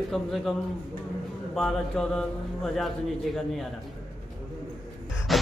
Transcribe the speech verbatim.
कम से कम बारह चौदह हज़ार से नीचे का नहीं आ रहा।